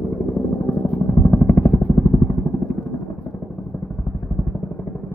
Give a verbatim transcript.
(no speech)